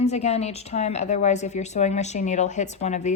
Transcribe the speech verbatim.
again each time. Otherwise, if your sewing machine needle hits one of these